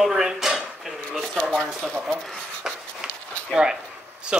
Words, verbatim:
Motor in, and let's start wiring stuff up, huh? Yeah. All right. So